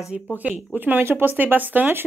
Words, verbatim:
Porque ultimamente eu postei bastante